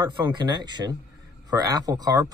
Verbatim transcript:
smartphone connection for Apple CarPlay.